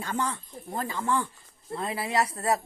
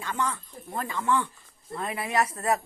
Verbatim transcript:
নামা মই নামা মই নামি আসতে দেখ